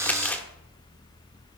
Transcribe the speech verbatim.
(no speech)